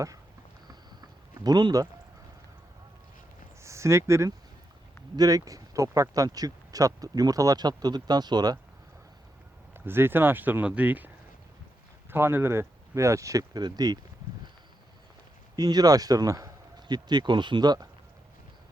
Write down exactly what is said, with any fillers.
Bunun da sineklerin direkt topraktan çık çat, yumurtalar çatladıktan sonra zeytin ağaçlarına değil, tanelere veya çiçeklere değil, incir ağaçlarına gittiği konusunda